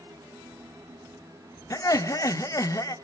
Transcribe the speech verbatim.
(no speech)